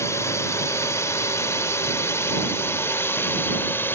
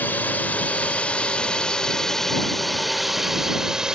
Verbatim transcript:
(no speech)